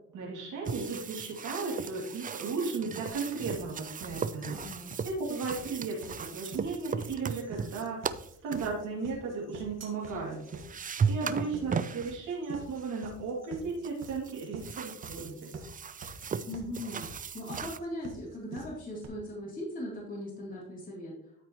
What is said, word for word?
решения, если считалось, что их лучше для конкретного пациента. Это бывает при редких осложнениях или же когда стандартные методы уже не помогают. И обычно все решения основаны на опыте и оценке риска пользы. Ну а как понять, когда вообще стоит согласиться на такой нестандартный совет?